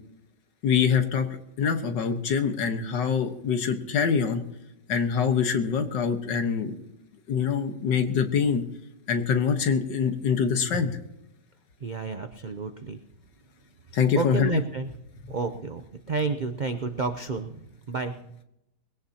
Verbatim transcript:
We have talked enough about gym and how we should carry on and how we should work out and you know make the pain and convert it in, into the strength. Yeah, yeah, absolutely. Thank you for Okay, my having friend. Okay, okay. Thank you. Thank you. Talk soon. Bye.